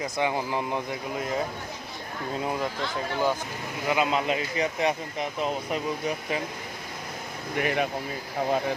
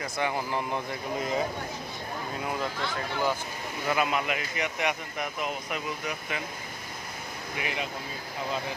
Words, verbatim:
কেঁচা অন্যান্য যেগুলো ইয়ে নিয়েও যাচ্ছে সেগুলো আছে। যারা মালয়েশিয়াতে আছেন তারা তো অবশ্যই বুঝতে পারছেন যে এরকমই খাবারের